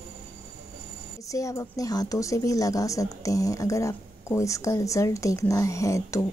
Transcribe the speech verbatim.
इसे आप अपने हाथों से भी लगा सकते हैं। अगर आपको इसका रिज़ल्ट देखना है तो